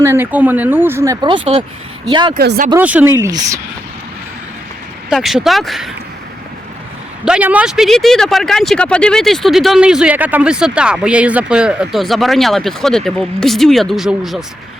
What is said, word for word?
Нікому не нужне, просто як заброшений ліс. Так що так. Доня, можеш підійти до парканчика, подивитись туди донизу, яка там висота, бо я її забороняла підходити, бо бздю я дуже ужас.